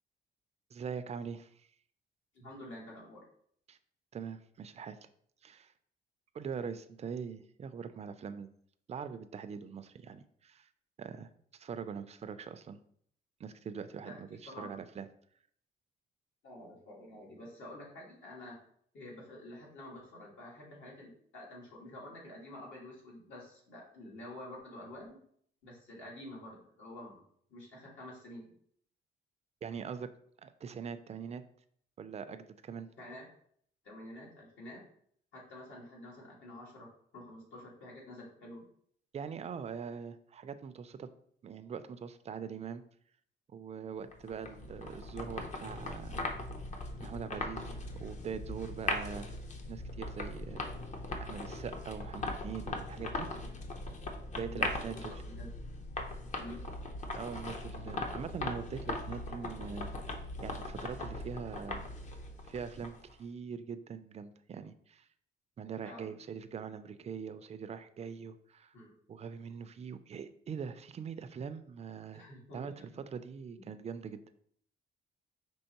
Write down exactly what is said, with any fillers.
ازيك عامل ايه؟ الحمد لله. انت الاخبار؟ تمام، ماشي الحال. قول لي بقى يا ريس، انت ايه ايه اخبارك مع الافلام العربي بالتحديد والمصري يعني؟ آه بتتفرج ولا ما بتتفرجش اصلا؟ ناس كتير دلوقتي واحد لا، ما اكيد بقتش تتفرج على طبعا. افلام. لا لا، بتفرج عادي، بس اقول لك حاجه. انا إيه، بف... لحد لما بتفرج بحب الحاجات الاقدم شويه. مش هقول لك القديمه ابيض واسود، بس لا، اللي هو برضه الوان. بس القديمه برضه اللي هو م- مش اخر خمس سنين. يعني قصدك التسعينات الثمانينات ولا اجدد كمان؟ التسعينات، الثمانينات، الفينات، حتى مثلا لحد مثلا ألفين وعشرة ألفين وخمستاشر في حاجات نزلت حلوه. يعني اه آه، حاجات متوسطة. يعني الوقت متوسط بتاع عادل امام، ووقت بقى ال- الذروة بتاع محمود عبد العزيز، وبداية ظهور بقى ناس كتير زي آه، احمد السقا ومحمد هنيدي والحاجات دي. بداية الالفينات دول. بالظبط ده. مم. اه الناس ال- عامة هو بداية الألفينات دي من يعني من الفترات اللي فيها فيها أفلام كتير جدا جامدة يعني. معناه رايح جاي، اه. وصعيدي في الجامعة الأمريكية، وصعيدي رايح جاي، و- مم. وغبي منه فيه، و... إيه إيه ده، في كمية أفلام آه، اتعملت في الفترة دي كانت جامدة جدا.